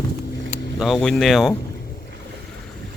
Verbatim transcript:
나오고 있네요.